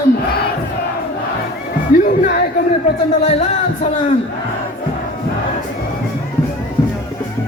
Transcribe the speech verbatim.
युग नायक कमरेड प्रचण्डलाई लाल सलाम।